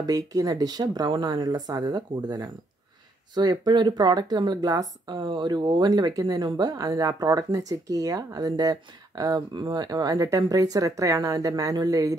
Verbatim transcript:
Bake ചെയ്യുന്ന dish brown ആകാനുള്ള സാധ്യത കൂടുതലാണ്. സോ എപ്പോഴും ഒരു പ്രോഡക്റ്റ് നമ്മൾ ഗ്ലാസ് ഒരു ഓവനിൽ വെക്കുന്നതിന് മുമ്പ് അതിൻ്റെ ആ പ്രോഡക്റ്റിനെ ചെക്ക് ചെയ്യുക. അതിൻ്റെ അതിൻ്റെ ടെമ്പറേച്ചർ എത്രയാണ് അതിൻ്റെ മാനുവലിൽ എഴുതി